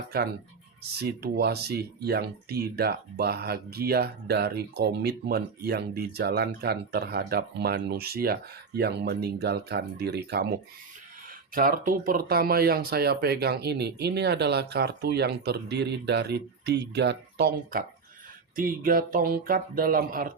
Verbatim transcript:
menciptakan situasi yang tidak bahagia dari komitmen yang dijalankan terhadap manusia yang meninggalkan diri kamu. Kartu pertama yang saya pegang ini, ini adalah kartu yang terdiri dari tiga tongkat. Tiga tongkat dalam arti